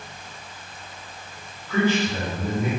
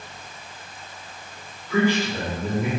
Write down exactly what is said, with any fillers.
Bridgetown, in the